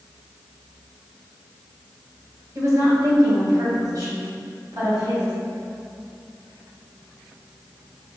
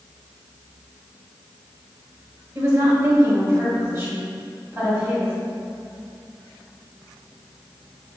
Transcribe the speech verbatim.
He was not thinking of her position, but of his.